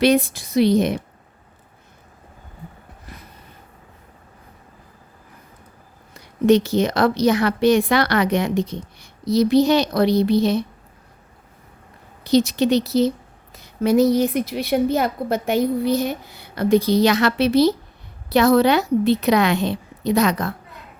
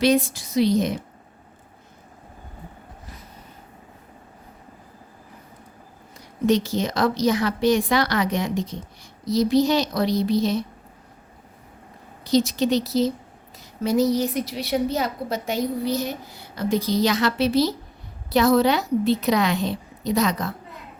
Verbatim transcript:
Paste सुई है। देखिए अब यहाँ पे ऐसा आ गया, देखिए ये भी है और ये भी है। खींच के देखिए, मैंने ये सिचुएशन भी आपको बताई हुई है। अब देखिए यहाँ पे भी क्या हो रहा है, दिख रहा है ये धागा,